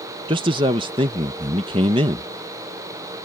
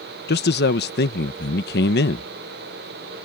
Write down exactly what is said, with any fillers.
Just as I was thinking of him, he came in.